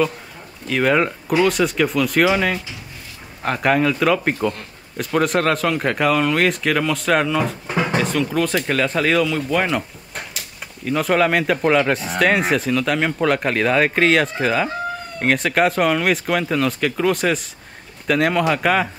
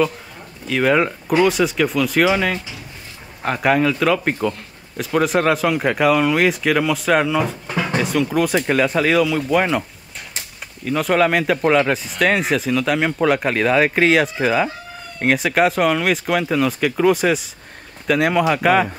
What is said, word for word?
y ver cruces que funcionen acá en el trópico. Es por esa razón que acá don Luis quiere mostrarnos. Es un cruce que le ha salido muy bueno, y no solamente por la resistencia, sino también por la calidad de crías que da. En este caso, don Luis, cuéntenos qué cruces tenemos acá.